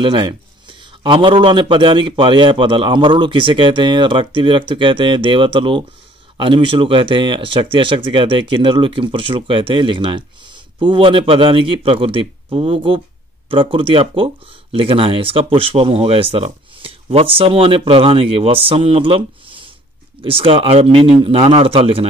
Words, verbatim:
लेना है। అమరులు అనే పదానికి పర్యాయ పదాలు అమరులు किसे कहते हैं, रक्ति विरक्ति कहते हैं, देवतलु అనిమిషులు कहते हैं, शक्ति अशक्ति कहते हैं, किन्नरुలు किंपुरुषులు कहते हैं लिखना है। పువ్వు అనే పదానికి प्रकृति, పువ్వు को प्रकृति आपको लिखना है, इसका पुष्पम होगा इस तरह। वत्सम अने प्रधानी की, वत्सम मतलब इसका मीनिंग नाना अर्थाలు लिखना है।